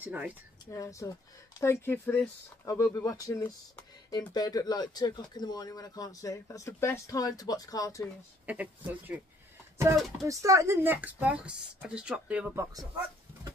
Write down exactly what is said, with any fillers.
tonight. Yeah, so thank you for this. I will be watching this in bed at like two o'clock in the morning when I can't sleep. That's the best time to watch cartoons. So true. So we're starting the next box. I just dropped the other box.